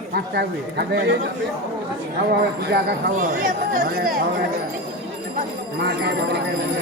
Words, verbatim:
পাঁচটা খাবে খাওয়া হবে পূজা খাওয়া হবে মাকে বাবাকে